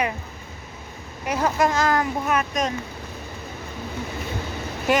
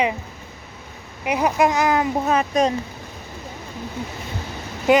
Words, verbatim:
Kaya kang um, buhaton.